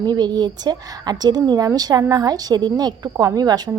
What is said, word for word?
আমি বেরিয়েছে। আর যেদিন নিরামিষ রান্না হয় সেদিন না একটু কমই বাসন